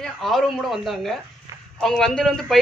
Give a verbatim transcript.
ஆர்வமோட வந்தாங்க. அவங்க வந்ததுல வந்து